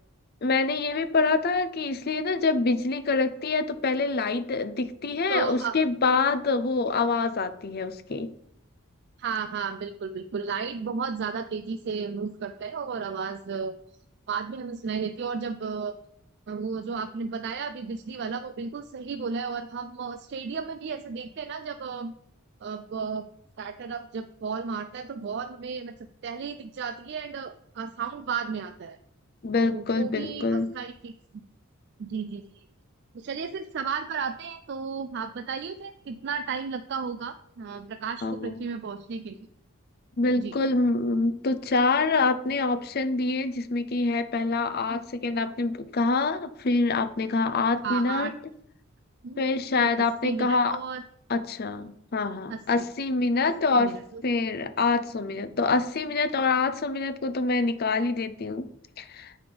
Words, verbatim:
मैंने ये भी पढ़ा था कि इसलिए ना जब बिजली कड़कती है तो पहले लाइट दिखती है, तो हाँ, उसके बाद वो आवाज आती है उसकी। हाँ हाँ बिल्कुल बिल्कुल, लाइट बहुत ज्यादा तेजी से मूव करता है और आवाज अ, बाद में हमें सुनाई देती है। और जब अ, वो जो आपने बताया अभी बिजली वाला, वो बिल्कुल सही बोला है। और हम स्टेडियम में भी ऐसे देखते हैं ना, जब बैटर अप जब बॉल मारता है तो बॉल में मतलब पहले ही दिख जाती है एंड साउंड बाद में आता है। तो बिल्कुल वो भी बिल्कुल। उसका एक एक- जी जी जी। तो चलिए फिर सवाल पर आते हैं। तो आप बताइए फिर कितना टाइम लगता होगा अ, प्रकाश को हाँ, पृथ्वी में पहुंचने के लिए। जी। बिल्कुल। हम्म, तो चार आपने ऑप्शन दिए जिसमें कि है पहला आठ सेकेंड आपने कहा, फिर आपने कहा आठ हाँ आठ, मिनट फिर शायद आपने अस्सी कहा, मिनट और अच्छा, हाँ हाँ, अस्सी अस्सी मिनट अस्सी और मिनट फिर आठ सौ मिनट। तो अस्सी मिनट और आठ सौ मिनट को तो मैं निकाल ही देती हूँ।